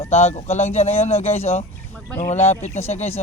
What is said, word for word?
Tago ka lang dyan. Ayun na guys, oh. Malapit na siya guys.